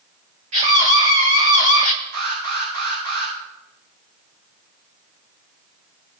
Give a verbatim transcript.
(no speech)